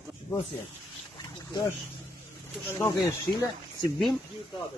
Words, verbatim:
Você. Что говоришь, Шиля? Сибим?